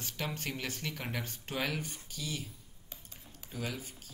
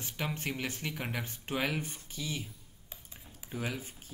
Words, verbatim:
system seamlessly conducts twelve key twelve key